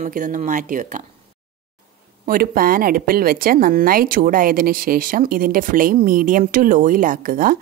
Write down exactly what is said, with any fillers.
നമുക്കിതൊന്ന് മാറ്റി വെക്കാം. ഒരു പാൻ അടുപ്പിൽ വെച്ച് നന്നായി ചൂടായതിന് ശേഷം ഇതിൻ്റെ ഫ്ലെയിം മീഡിയം ടു ലോയിലാക്കുക.